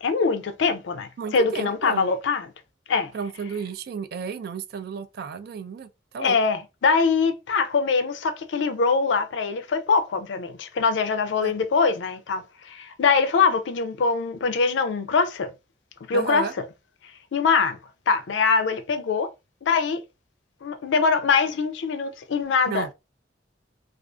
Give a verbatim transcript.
é muito tempo, né? Muito Sendo que não tempo, tava é. lotado. É. Pra um sanduíche, é, e não estando lotado ainda. Tá louco. É, daí, tá, comemos, só que aquele roll lá pra ele foi pouco, obviamente. Porque nós ia jogar vôlei depois, né, e tal. Daí ele falou, ah, vou pedir um pão, pão de queijo, não, um croissant. Vou pedir uhum. um croissant. E uma água. Tá, daí a água ele pegou, daí demorou mais vinte minutos e nada. Não.